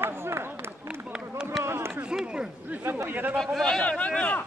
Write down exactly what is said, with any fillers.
Dobrze! Kurwa, dobra! Super! Jeden ma pomagać!